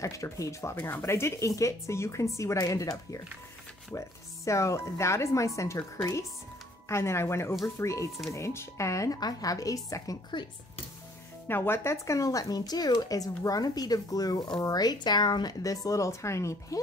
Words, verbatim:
extra page flopping around, but I did ink it so you can see what I ended up here with. So that is my center crease. And then I went over three eighths of an inch and I have a second crease. Now what that's gonna let me do is run a bead of glue right down this little tiny